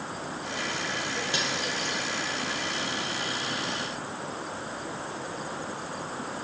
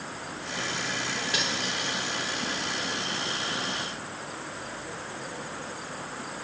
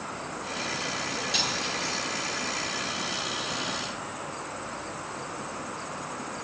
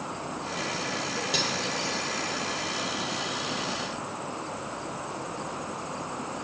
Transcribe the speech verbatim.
(no speech)